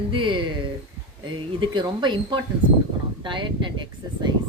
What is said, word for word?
வந்து இதுக்கு ரொம்ப இம்பார்ட்டன்ஸ் கொடுக்கணும். Diet and exercise